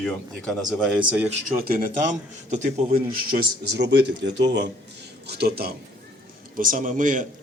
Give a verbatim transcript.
яка називається «Якщо ти не там, то ти повинен щось зробити для того, хто там». Бо саме ми